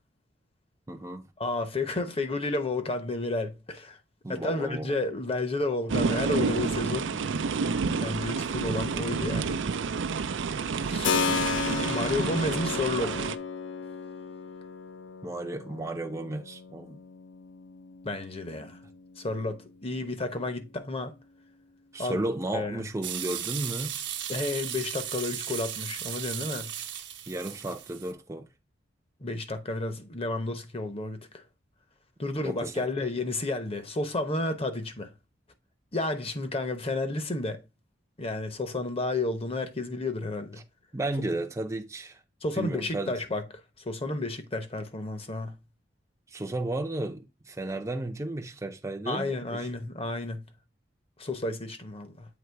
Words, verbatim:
Hı hı. Aa Fe- Feguli ile Volkan Demirel. Zaten Oo. bence bence de Volkan Demirel oynadığı sezon bence üstün olan oydu yani. Mario Gomez mi Sörloth mu? Mario, Mario Gomez. Oğlum, Bence de ya. Sörloth iyi bir takıma gitti ama almadı Sörloth ne yani. yapmış oğlum, gördün mü? Hey beş dakikada üç gol atmış. Onu diyorsun değil mi? Yarım saatte dört gol. Beş dakika biraz Lewandowski oldu o bir tık. Dur dur O bak kısa. geldi yenisi geldi. Sosa mı Tadic mi? Yani şimdi kanka Fenerlisin de yani Sosa'nın daha iyi olduğunu herkes biliyordur herhalde. Bence de Tadic. Sosa'nın Bilmiyorum, Tadic. Beşiktaş bak. Sosa'nın Beşiktaş performansı ha. Sosa bu arada Fener'den önce mi Beşiktaş'taydı? Aynen Beş... aynen aynen. Sosa'yı seçtim valla.